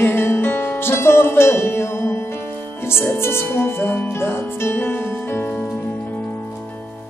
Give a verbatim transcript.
Wiem, że porwę ją i w sercu schowam datnie.